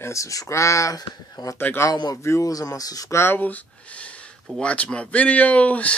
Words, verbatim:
and subscribe. I want to thank all my viewers and my subscribers for watching my videos.